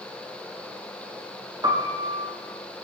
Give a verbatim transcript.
(no speech)